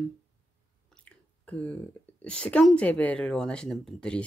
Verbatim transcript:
그 수경 재배를 원하시는 분들이